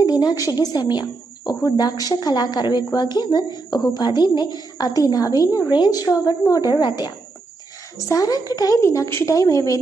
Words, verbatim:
දිනාක්ෂිගේ සැමියා. ඔහු දක්ෂ කලාකරුවෙකු වගේම ඔහු පදින්නේ අති නවීන රේන්ජ් රෝවර් මෝටර් රථයක්. සාරංගටයි දිනාක්ෂිටයි මේ